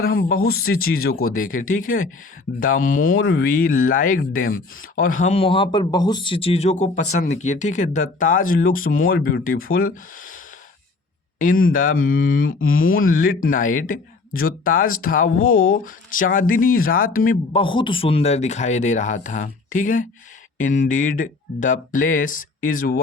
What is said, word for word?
हम बहुत सी चीज़ों को देखें, ठीक है, the more we like them, और हम वहाँ पर बहुत सी चीज़ों को पसंद किए, ठीक है, the Taj looks more beautiful in the moon lit night, जो ताज था वो चांदनी रात में बहुत सुंदर दिखाई दे रहा था, ठीक है, इंडीड द प्लेस इज